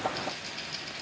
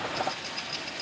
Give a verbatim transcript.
(no speech)